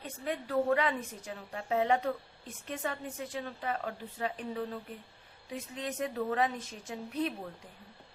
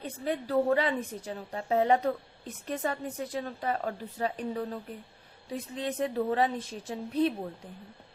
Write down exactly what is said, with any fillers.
इसमें दोहरा निषेचन होता है, पहला तो इसके साथ निषेचन होता है और दूसरा इन दोनों के, तो इसलिए इसे दोहरा निषेचन भी बोलते हैं।